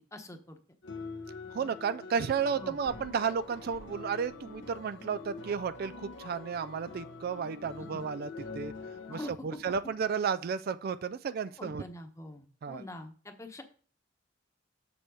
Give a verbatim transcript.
असं थोडक्यात. हो ना, कारण कशाला होतं हो. मग आपण दहा लोकांसमोर बोललो, "अरे, तुम्ही तर म्हटला होतात, की हे हॉटेल खूप छान आहे. आम्हाला तर इतका वाईट अनुभव आला तिथे." मग हो, हो, हो. समोरच्याला पण जरा लाजल्यासारखं होतं ना सगळ्यांसमोर. होतं ना. हो, हो हां. ना. त्यापेक्षा